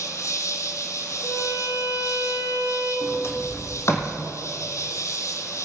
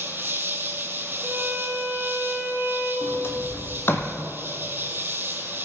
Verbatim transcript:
(no speech)